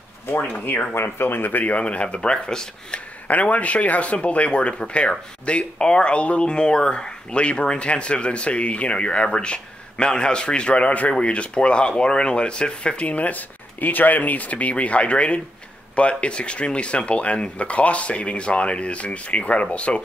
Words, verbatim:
morning here, when I'm filming the video, I'm going to have the breakfast. And I wanted to show you how simple they were to prepare. They are a little more labor intensive than, say, you know, your average Mountain House freeze-dried entree where you just pour the hot water in and let it sit for fifteen minutes. Each item needs to be rehydrated, but it's extremely simple and the cost savings on it is incredible. So